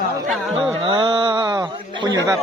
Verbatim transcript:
Oh, on y va.